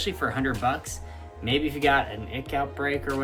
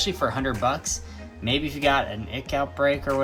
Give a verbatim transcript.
Actually, for a hundred bucks, maybe if you got an ick outbreak or whatever,